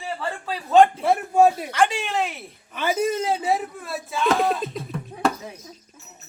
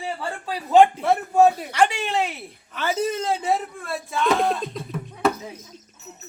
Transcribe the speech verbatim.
பருப்பை போட்டு பருப்பு போட்டு அடியிலே அடியிலே நெருப்பு வச்சா